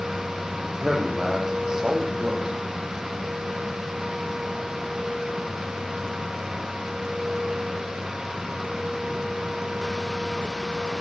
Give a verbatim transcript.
Never mind. Sold book.